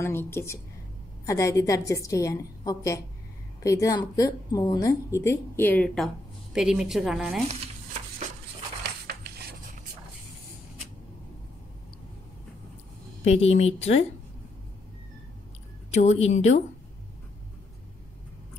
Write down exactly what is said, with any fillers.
നീക്കിച്ച്, അതായത് ഇത് അഡ്ജസ്റ്റ് ചെയ്യാൻ. ഓക്കെ, അപ്പോൾ ഇത് നമുക്ക് മൂന്ന്, ഇത് ഏഴ് കേട്ടോ. പെരിമീറ്റർ കാണാനേ. Perimeter two into